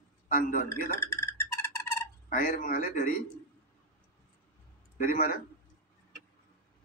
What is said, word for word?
tandon, gitu. Air mengalir dari dari mana?